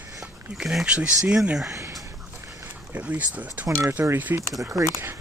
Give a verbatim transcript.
you can actually see in there at least twenty or thirty feet to the creek.